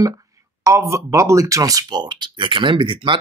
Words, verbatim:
of public transport. هي كمان بتتمتع